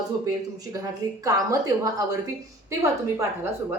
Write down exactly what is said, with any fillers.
झोपेल, तुमची घरातली कामं तेव्हा आवरतील, तेव्हा तुम्ही पाठाला सुरुवात